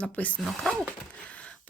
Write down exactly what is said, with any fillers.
написано крауд,